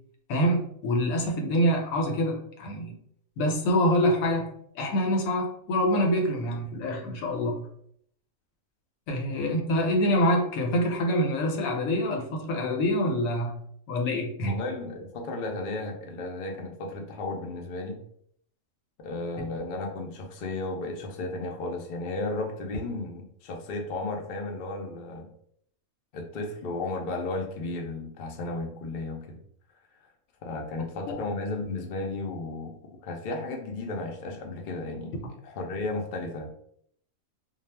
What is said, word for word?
فاهم؟ وللأسف الدنيا عاوزة كده يعني. بس هو هاقول لك حاجة، إحنا هنسعى وربنا بيكرم يعني في الآخر إن شاء الله. آآ أنت إيه الدنيا معاك، فاكر حاجة من المدرسة الإعدادية، الفترة الإعدادية والّا والّا إيه؟ والله ال- الفترة الإعدادية الإعدادية كانت فترة تحول بالنسبة لي. آه، لأن أنا كنت شخصية وبقيت شخصية تانية خالص. يعني هي الربط بين شخصية عمر، فاهم، اللي هو ال- الطفل، وعمر بقى اللي هو الكبير بتاع ثانوي الكلية وكده. فكانت فترة مميزة بالنسبة لي، و... وكانت فيها حاجات جديدة ما عشتهاش قبل كده، يعني حرية مختلفة.